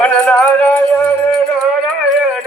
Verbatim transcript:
Narayan Narayan